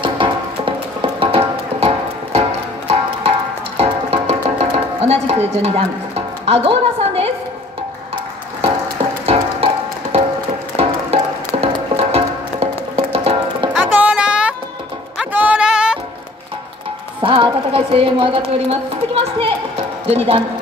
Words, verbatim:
同じく序二段アゴーラさんです。さあ温かい声援も上がっております。続きまして序二段